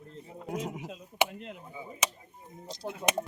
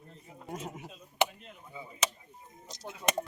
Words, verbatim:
పని చేయాలి.